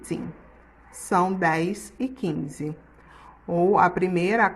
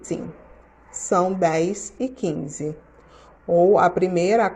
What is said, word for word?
Sim, são dez e quinze. Ou a primeira,